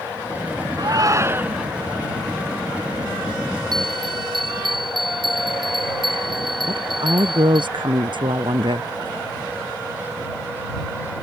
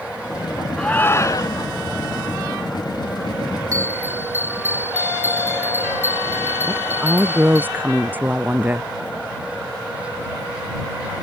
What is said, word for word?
What are girls coming to, I wonder?